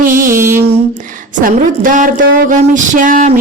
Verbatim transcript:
సమృద్ధార్థో గమిష్యామి